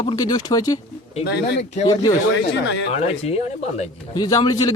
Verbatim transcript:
आपण किती दिवस ठेवायची? एक दिवस आणायची आणि बांधायची. म्हणजे जांभळीची